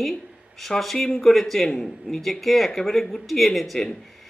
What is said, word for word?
সসীম করেছেন, নিজেকে একেবারে গুটিয়ে এনেছেন।